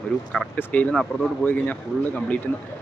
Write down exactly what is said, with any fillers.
ഒരു കറക്റ്റ് സ്കെയിലിൽ നിന്ന് അപ്പുറത്തോട്ട് പോയി കഴിഞ്ഞാൽ ഫുള്ള് കംപ്ലീറ്റ്